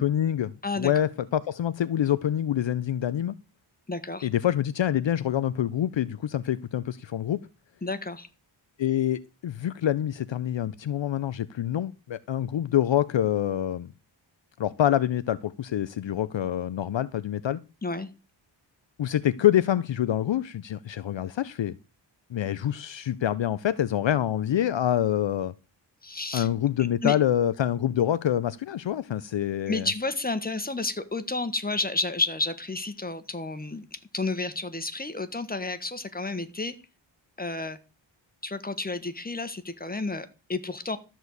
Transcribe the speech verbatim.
openings, Ah d'accord. ouais, enfin, pas forcément, tu sais, ou les openings ou les endings d'animes et D'accord. des fois je me dis: «Tiens, elle est bien», je regarde un peu le groupe et du coup ça me fait écouter un peu ce qu'ils font le groupe D'accord. et vu que l'anime il s'est terminé il y a un petit moment maintenant, j'ai plus le nom, mais un groupe de rock, heu, alors pas à la baby metal pour le coup, c'est c'est du rock, heu, normal, pas du métal Ouais. où c'était que des femmes qui jouaient dans le groupe, je me dis j'ai regardé ça, je fais: «Mais elles jouent super bien en fait, elles ont rien à envier à, heu, à un groupe de métal, Mais heu, enfin un groupe de rock, heu, masculin», tu vois? Enfin Mais c'est tu vois, c'est intéressant parce qu'autant, tu vois, j'a j'a j'a j'apprécie ton ton, mmh, ton ouverture d'esprit, autant ta réaction, ça a quand même été, heu, tu vois, quand tu l'as décrit là, c'était quand même, heu: «Et pourtant».